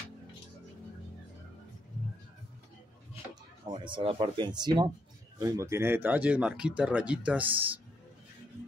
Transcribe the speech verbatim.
Ah, bueno, esta es la parte de encima. Lo mismo, tiene detalles, marquitas, rayitas.